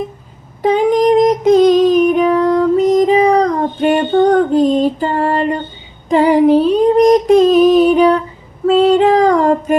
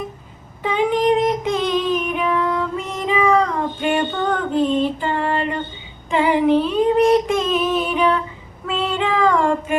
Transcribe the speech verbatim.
తనివి తీరా మీరా ప్రభు గీతాలు తనివి తీరా మీరా